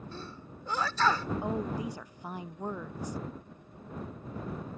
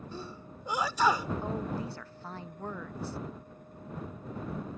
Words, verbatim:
Oh, these are fine words.